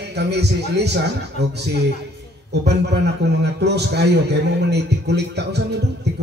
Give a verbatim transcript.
kami si Elisa o si uban pa na kung mga close kayo kay mo man ni tikulikta unsa ni do